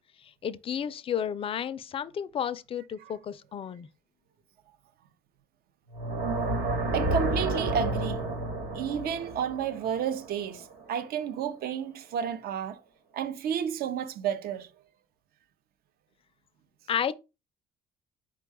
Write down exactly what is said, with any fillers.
It gives your mind something positive to focus on. I completely agree. Even on my worst days, I can go paint for an hour and feel so much better. I